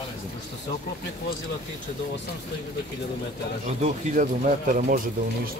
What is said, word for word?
Što se oklopnih vozila tiče, do osamsto ili do hiljadu metara? Do hiljadu metara može da uništi.